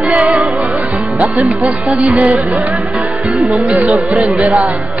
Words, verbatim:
La tempesta di neve non mi sorprenderà.